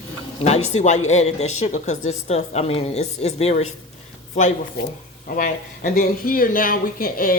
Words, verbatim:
Now you see why you added that sugar, because this stuff, I mean, it's, it's very flavorful. All right. And then here now we can add